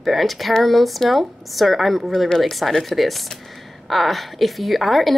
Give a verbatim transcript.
burnt caramel smell. So I'm really, really excited for this. Uh, if you are in